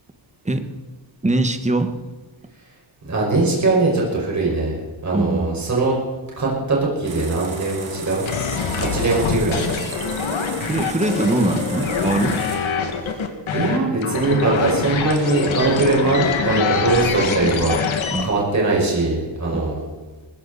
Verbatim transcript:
え、年式は？あ、年式はね、ちょっと古いね。あの、あその、買った時で何年落ちだ？ はち 年落ちぐらい。古い、古いとどうなるの？変わる？別になんかそんなにあの車、あの、フォレスト自体は変わってないし、あの、